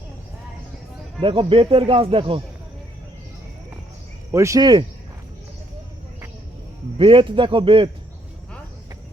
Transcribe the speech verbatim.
দেখো বেতের গাছ, দেখো ঐশী বেত, দেখো বেত।